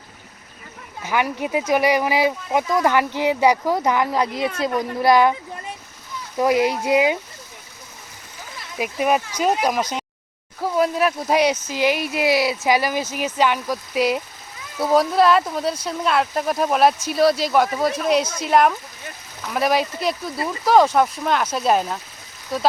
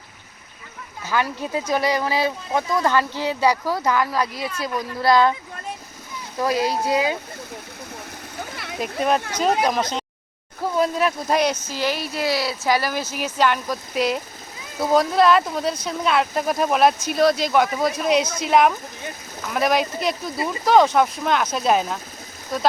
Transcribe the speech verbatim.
ধান খেতে চলে মানে কত ধান খেয়ে দেখো ধান লাগিয়েছে বন্ধুরা। তো এই যে দেখতে পাচ্ছ তোমার সঙ্গে দেখো বন্ধুরা কোথায় এসছি, এই যে ছ্যালো মেশিনে স্নান করতে। তো বন্ধুরা তোমাদের সঙ্গে আরেকটা কথা বলার ছিল যে গত বছরে এসছিলাম, আমাদের বাড়ি থেকে একটু দূর তো সবসময় আসা যায় না, তো